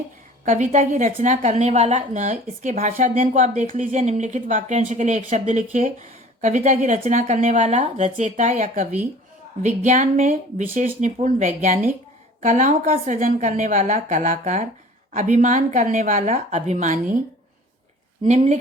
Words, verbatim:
कविता की रचना करने वाला, इसके भाषा अध्ययन को आप देख लीजिए। निम्नलिखित वाक्यांश के लिए एक शब्द लिखिए। कविता की रचना करने वाला रचयिता या कवि, विज्ञान में विशेष निपुण वैज्ञानिक, कलाओं का सृजन करने वाला कलाकार, अभिमान करने वाला अभिमानी। निम्नलिखित